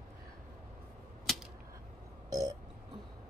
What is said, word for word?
(no speech)